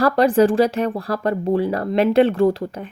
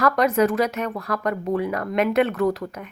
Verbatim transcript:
जहाँ पर ज़रूरत है वहाँ पर बोलना मेंटल ग्रोथ होता है।